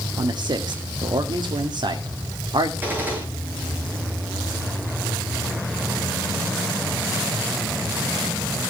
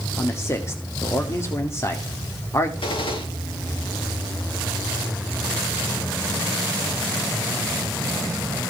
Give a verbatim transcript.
On the sixth, the Orkneys were in sight. Our